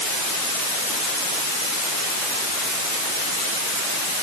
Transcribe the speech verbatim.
(no speech)